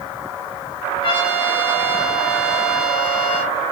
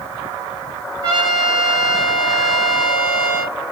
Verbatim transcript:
(no speech)